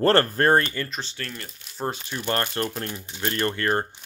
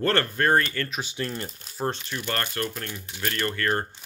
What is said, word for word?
What a very interesting first two box opening video here.